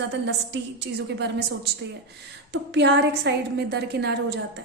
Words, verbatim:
ज़्यादा लस्टी चीज़ों के बारे में सोचती है, तो प्यार एक साइड में दरकिनार हो जाता है।